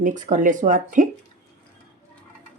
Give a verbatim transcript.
Mix કરી લેશું હાથથી।